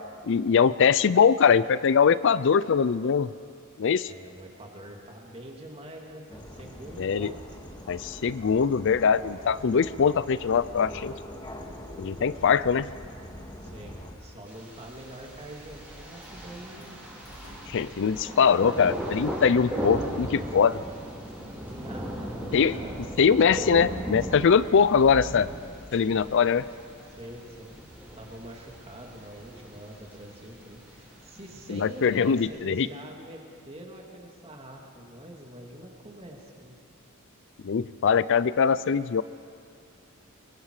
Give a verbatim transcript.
E, e é um teste bom, cara. A gente vai pegar o Equador, se eu não me engano. Não é isso? O Equador tá bem demais, né? Tá segundo É, ele nosso. vai segundo, verdade. Ele tá com dois pontos à frente nossa, eu acho, hein? A gente tá em quarto, né? Sim, só não tá melhor que a Argentina, que daí A gente não disparou, cara. trinta e um pontos, que foda. tá. Tem, tem o Messi, né? O Messi tá jogando pouco agora essa, essa eliminatória, né? Sim, sim. Tava machucado na última lá do Brasil. Tudo. Se sem Nós o perdemos de Messi eles três. já meteram aquele sarrafo em nós, imagina com o Messi, né? Nem fala, é aquela declaração idiota.